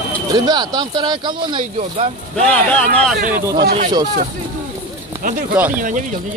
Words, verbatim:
Ребят, там вторая колонна идет, да? Да, да, наши идут. А, все, все. Андрюха, так. Не видел, не